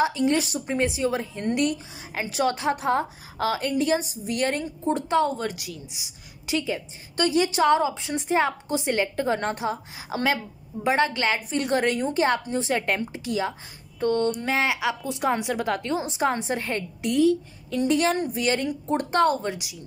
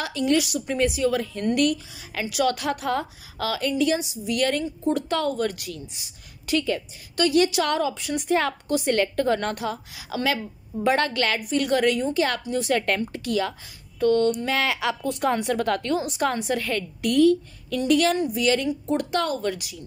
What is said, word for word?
English supremacy over Hindi, and चौथा था Indians wearing kurta over jeans. ठीक है, तो ये चार ऑप्शंस थे, आपको सिलेक्ट करना था। मैं बड़ा ग्लैड फील कर रही हूँ कि आपने उसे अटेम्प्ट किया। तो मैं आपको उसका आंसर बताती हूँ। उसका आंसर है D, Indian wearing kurta over jeans.